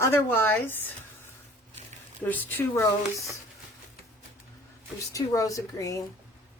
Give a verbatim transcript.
Otherwise, there's two rows. There's two rows of green.